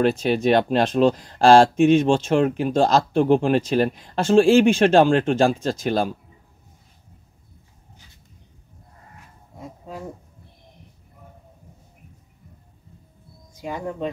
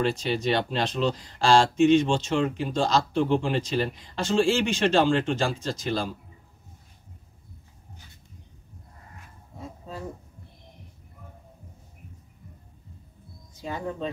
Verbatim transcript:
করেছে যে আপনি আসলে তিরিশ বছর কিন্তু আত্মগোপনে ছিলেন, আসলে এই বিষয়টা আমরা একটু জানতে চাচ্ছিলাম। এখন ছিয়ানব্বই